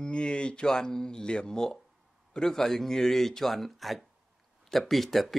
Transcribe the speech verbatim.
ងាយជន់លាមកឬក៏ងាយជន់អាចតែពីតែពី